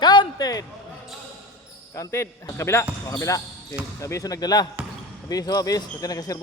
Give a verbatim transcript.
Counted! Counted. Kabila. O, kabila. Okay. Sabi so nagdala. Sabi so, abis. Pati na kasi